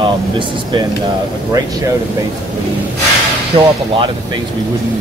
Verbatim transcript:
Um, this has been uh, a great show to basically show up a lot of the things we wouldn't